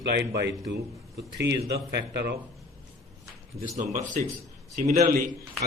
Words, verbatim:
multiplied by two, so three is the factor of this number six. Similarly,